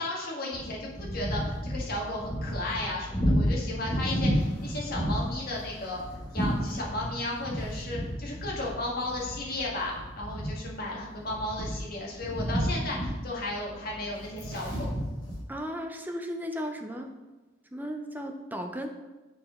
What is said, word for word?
当时我以前就不觉得这个小狗很可爱呀、啊、什么的，我就喜欢它一些一些小猫咪的那个样子，小猫咪啊，或者是就是各种猫猫的系列吧，然后就是买了很多猫猫的系列，所以我到现在都还有还没有那些小狗。啊，是不是那叫什么什么叫岛根？